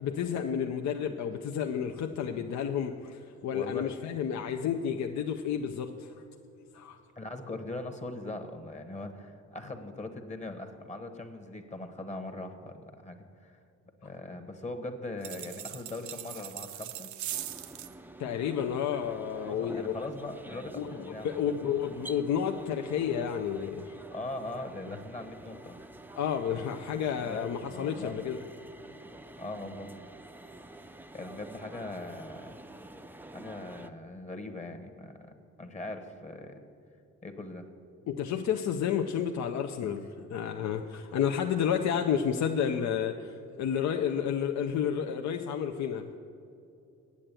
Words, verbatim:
بتزهق من المدرب او بتزهق من الخطه اللي بيديها لهم، ولا انا مش والله فاهم عايزين يجددوا في ايه بالظبط؟ انا عايز جوارديولا نفسه هو اللي زهق والله. يعني هو اخد بطولات الدنيا والاخره ما عدا الشامبيونز ليج، طبعا خدها مره واحده ولا حاجه. آه، بس هو بجد يعني اخد الدوري كام مره؟ اربعه خمسه. تقريبا اه و- يعني خلاص بقى الراجل اخد ب- يعني. وب- وب- وبنقط تاريخيه يعني. اه اه ده داخلين على مية نقطه. اه حاجه ما بجد حصلتش قبل كده. اه والله يعني بجد حاجه حاجه غريبه يعني. ما انا مش عارف آه، ايه كل ده. انت شفت يا اسطى ازاي الماتشين بتوع الارسنال؟ آه انا لحد دلوقتي قاعد مش مصدق ال- اللي الري- اللي اللي- اللي الرئيس عمله فينا.